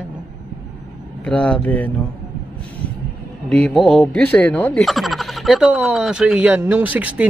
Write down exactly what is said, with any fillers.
Grabe, no? Di mo obvious eh, no? Di, ito, Sir Ian, nung sixteen